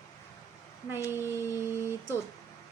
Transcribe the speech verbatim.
ในจุด